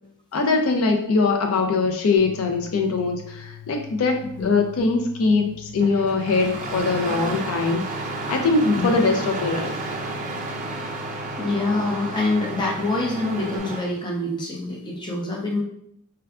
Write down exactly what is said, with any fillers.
other thing like your about your shades and skin tones, like that uh, things keeps in your head for the long time, I think for the rest of your life. Yeah, and that voice, you know, becomes very convincing. Like it shows up in